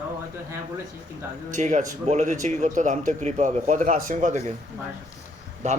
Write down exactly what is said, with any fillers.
হয়তো হ্যাঁ বলেছে কিন্তু ঠিক আছে বলে দিচ্ছি কি করতে ধাম থেকে কৃপা হবে। কোথা থেকে আসছেন? কোথা থেকে? ধাম